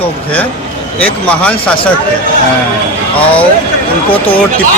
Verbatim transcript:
लोग थे, एक महान शासक थे और उनको तो